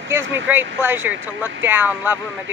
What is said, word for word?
It gives me great pleasure to look down Lovely Medusa